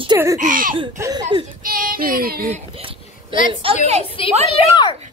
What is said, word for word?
Let's do okay, C P R.